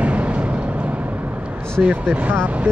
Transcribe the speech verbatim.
See if they popped in.